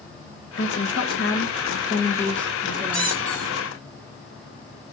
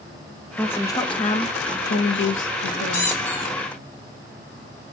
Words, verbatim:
Add some chopped ham, lemon juice and vinegar.